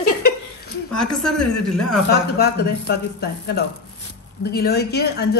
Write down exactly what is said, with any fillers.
പാകിസ്ഥാൻ എഴുതിയിട്ടില്ല. പാകിസ്ഥാൻ കണ്ടോ, ഇത് കിലോയ്ക്ക് അഞ്ച്